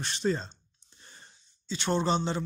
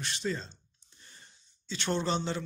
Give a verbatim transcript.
ya. İç organlarım